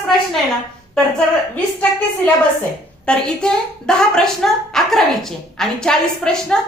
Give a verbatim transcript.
प्रश्न आहे ना, तर जर वीस टक्के सिलेबस आहे तर इथे दहा प्रश्न अकरावीचे आणि चाळीस प्रश्न